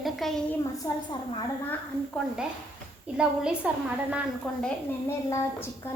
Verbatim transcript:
ಬೆಂಡೆಕಾಯಿ ಮಸಾಲೆ ಸಾರು ಮಾಡೋಣ ಅಂದ್ಕೊಂಡೆ, ಇಲ್ಲ ಹುಳಿ ಸಾರು ಮಾಡೋಣ ಅಂದ್ಕೊಂಡೆ. ನೆನ್ನೆ ಎಲ್ಲ ಚಿಕನ್